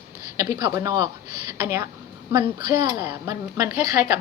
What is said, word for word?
น้ำพริกเผาบ้านนอกอันเนี้ยมันแค่แหละมันมันคล้ายๆกับ